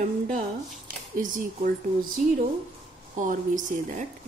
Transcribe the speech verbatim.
lambda is equal to zero, or we say that